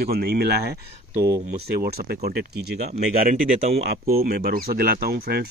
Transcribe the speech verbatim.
को नहीं मिला है तो मुझसे व्हाट्सएप पे कांटेक्ट कीजिएगा। मैं गारंटी देता हूँ आपको, मैं भरोसा दिलाता हूँ फ्रेंड्स,